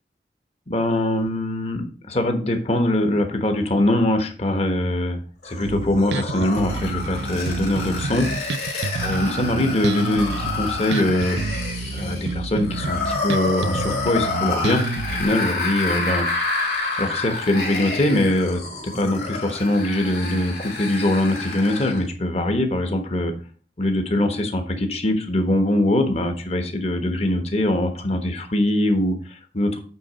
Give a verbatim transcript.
Ben, ça va dépendre le la plupart du temps, non, hein, je suis pas, heu, c'est plutôt pour moi personnellement, après je veux pas être, heu, donneur de leçons. Hem, ça m'arrive de de donner des petits conseils, heu, à des personnes qui sont un petit peu, heu, en surpoids et c'est pour leur bien. Au final, je leur dis, heu, ben, alors certes, tu as le grignoter, mais heu, tu es pas non plus forcément obligé de de couper du jour au lendemain tes grignotages, mais tu peux varier. Par exemple, heu, au lieu de te lancer sur un paquet de chips ou de bonbons ou autre, ben, tu vas essayer de de grignoter en prenant des fruits ou ou autre.